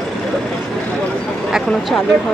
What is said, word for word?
এখনো চালু হয়।